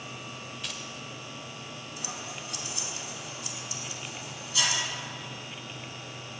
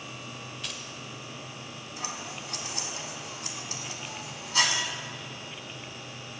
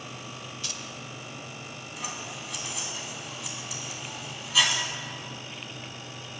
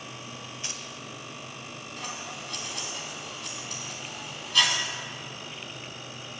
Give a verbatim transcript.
(no speech)